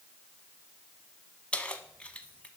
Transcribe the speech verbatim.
(no speech)